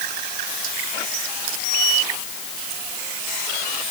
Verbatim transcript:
(no speech)